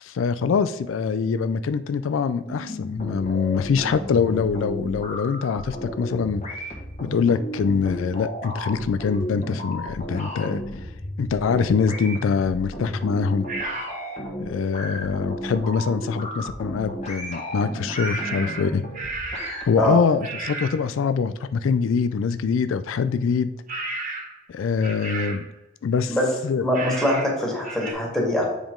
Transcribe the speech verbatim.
فخلاص يبقى يبقى المكان التاني طبعًا أحسن، ما ما فيش حتى لو لو لو لو لو أنت عاطفتك مثلًا بتقول لك إن لأ، أنت خليك في المكان ده، أنت في الم أنت أنت أنت عارف الناس دي، أنت مرتاح معاهم، آآ، بتحب مثلًا صاحبك مثلًا قاعد معاك في الشغل مش عارف إيه، هو آه. آه الخطوة هتبقى صعبة وهتروح مكان جديد وناس جديدة وتحدي جديد، آآ، بس بس ما مصلحتك في الح في الحتّة دي أعلى.